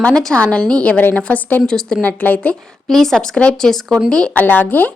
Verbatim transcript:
మన ఛానల్ని ఎవరైనా ఫస్ట్ టైం చూస్తున్నట్లయితే ప్లీజ్ సబ్స్క్రైబ్ చేసుకోండి. అలాగే